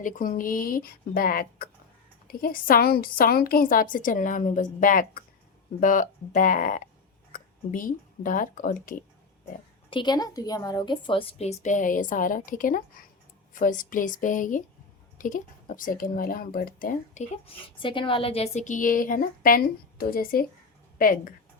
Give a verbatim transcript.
लिखूंगी बैक, ठीक है। साउंड साउंड के हिसाब से चलना है हमें बस। बैक, ब बैक, बी डार्क और के, ठीक है ना। तो ये हमारा हो गया फर्स्ट प्लेस पे है ये सारा, ठीक है ना, फर्स्ट प्लेस पे है ये, ठीक है। अब सेकंड वाला हम पढ़ते हैं, ठीक है। सेकंड वाला जैसे कि ये है ना पेन, तो जैसे पेग,